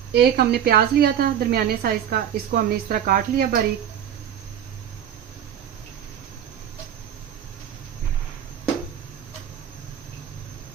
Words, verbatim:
एक हमने प्याज लिया था दरमियाने साइज का, इसको हमने इस तरह काट लिया बारीक।